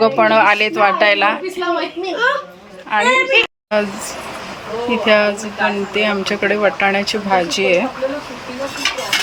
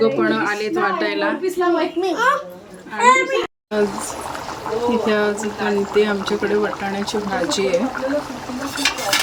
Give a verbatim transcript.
पण आलेत वाटायला आणि आज इथे आज बनते आमच्याकडे वाटाण्याची भाजी आहे.